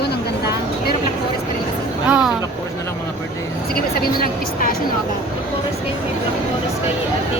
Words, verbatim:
Yun, ang ganda. Pero Black Forest pa rin kasi. Oh. Black Forest na lang mga birthday. Sige, sabihin mo na pistachio, no? Black Forest kayo, may Black Forest kayo, ate.